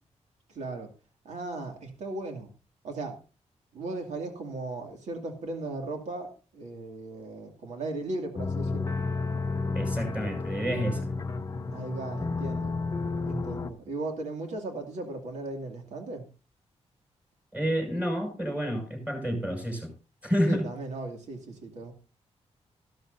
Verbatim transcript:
Claro. Ah, está bueno. O sea, vos dejarías como ciertas prendas de ropa eh, como al aire libre, por así decirlo. Exactamente, la idea es esa. Ahí va, entiendo. Entiendo. ¿Y vos tenés muchas zapatillas para poner ahí en el estante? Eh, no, pero bueno, es parte del proceso. Sí, también, obvio, sí, sí, sí, todo.